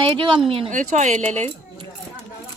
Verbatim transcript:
ഒരു കമ്മിയാണ് ചോയല്ലേ